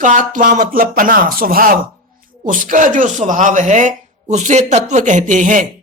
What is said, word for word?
कात्वा मतलब पना, स्वभाव, उसका जो स्वभाव है उसे तत्व कहते हैं।